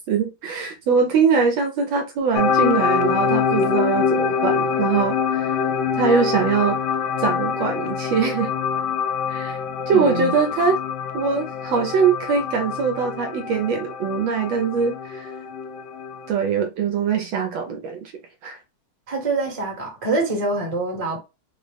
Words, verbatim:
是，怎么听起来像是他突然进来，然后他不知道要怎么办，然后他又想要掌管一切。就我觉得他，我好像可以感受到他一点点的无奈，但是，对，有有种在瞎搞的感觉。他就在瞎搞，可是其实有很多老